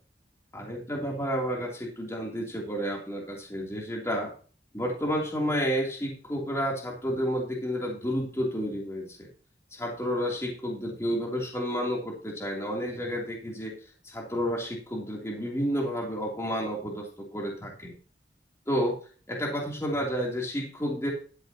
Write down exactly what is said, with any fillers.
আরেকটা ব্যাপার আমার কাছে একটু জানতে ইচ্ছে করে আপনার কাছে যে সেটা বর্তমান সময়ে শিক্ষকরা ছাত্রদের মধ্যে কিন্তু একটা দূরত্ব তৈরি হয়েছে। ছাত্ররা শিক্ষকদেরকে ওইভাবে সম্মানও করতে চায় না। অনেক জায়গায় দেখি যে ছাত্ররা শিক্ষকদেরকে বিভিন্নভাবে অপমান অপদস্থ করে থাকে। তো একটা কথা শোনা যায় যে শিক্ষকদের